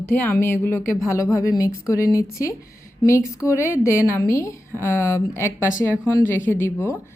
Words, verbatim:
মধ্যে আমি এগুলোকে ভালোভাবে মিক্স করে নিচ্ছি। মিক্স করে দেন আমি এক পাশে এখন রেখে দিব।